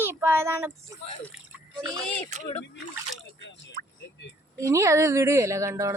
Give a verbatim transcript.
ഇനി അത് വിടുകയല്ല കണ്ടോണം.